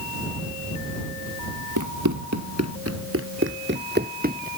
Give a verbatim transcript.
(no speech)